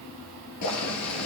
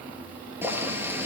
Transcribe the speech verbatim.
(no speech)